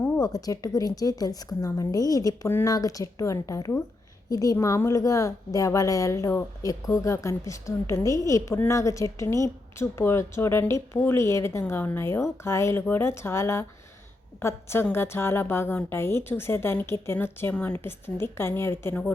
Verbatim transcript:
ఒక చెట్టు గురించి తెలుసుకుందామండి. ఇది పున్నాగ చెట్టు అంటారు. ఇది మామూలుగా దేవాలయాల్లో ఎక్కువగా కనిపిస్తూ ఉంటుంది. ఈ పున్నాగ చెట్టుని చూ చూడండి పూలు ఏ విధంగా ఉన్నాయో, కాయలు కూడా చాలా పచ్చంగా చాలా బాగా ఉంటాయి. చూసేదానికి తినొచ్చేమో అనిపిస్తుంది, కానీ అవి తినకూడదు.